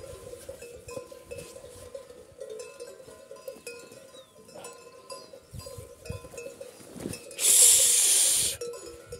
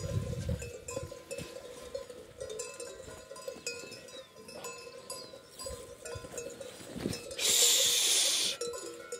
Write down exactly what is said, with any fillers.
(no speech)